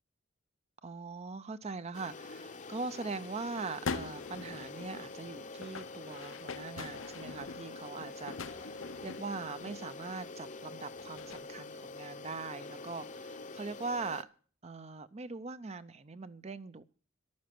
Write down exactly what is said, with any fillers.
อ๋อ เข้าใจแล้วค่ะ ก็แสดงว่า เอ่อ ปัญหาเนี่ยอาจจะอยู่ที่ตัวหัวหน้างานใช่ไหมคะ? ที่เขาอาจจะ เรียกว่า ไม่สามารถจัดลำดับความสำคัญของงานได้ แล้วก็ เขาเรียกว่า เอ่อ ไม่รู้ว่างานไหนเนี่ยมันเร่งด่วน